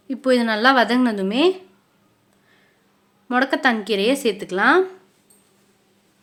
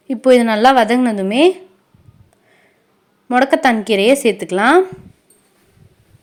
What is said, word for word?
இப்போ இது நல்லா வதங்கினதுமே முடக்கத்தான் கீரையை சேர்த்துக்கலாம்.